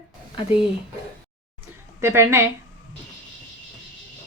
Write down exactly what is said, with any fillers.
അതേ പെണ്ണേ,